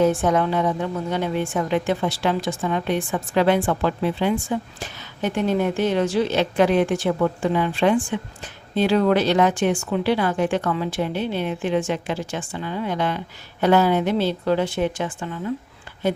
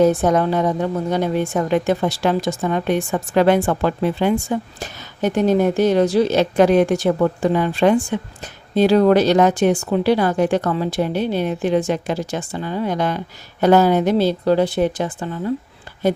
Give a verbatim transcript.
Guys ఎలా ఉన్నారు అందరూ? ముందుగా నా వీడియోస్ ఎవరైతే ఫస్ట్ టైం చూస్తున్నారో please subscribe and support me friends. అయితే నేనైతే ఈరోజు ఎగ్ కర్రీ అయితే చేయబోతున్నాను ఫ్రెండ్స్. మీరు కూడా ఇలా చేసుకుంటే నాకైతే కామెంట్ చేయండి. నేనైతే ఈరోజు ఎగ్ కర్రీ చేస్తున్నాను, ఎలా ఎలా అనేది మీకు కూడా షేర్ చేస్తున్నాను. అయితే